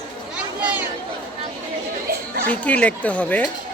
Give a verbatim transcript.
কি কি লিখতে হবে?